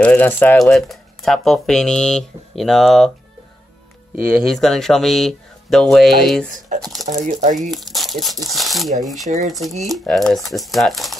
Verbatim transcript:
We're gonna start with Tapu Fini. You know, yeah, he's gonna show me the ways. I, are you? Are you? It's it's a he. Are you sure it's a he? Uh, it's it's not.